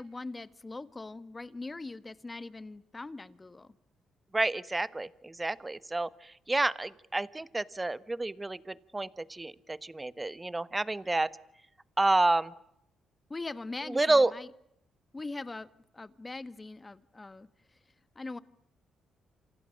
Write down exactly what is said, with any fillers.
one that's local right near you that's not even found on Google. Right, exactly, exactly. So, yeah, I, I think that's a really, really good point that you that you made. That you know, having that um, We have a magazine. little, I, we have a, a magazine of, uh, I don't want